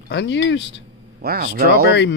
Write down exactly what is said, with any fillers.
Unused. Wow. Strawberry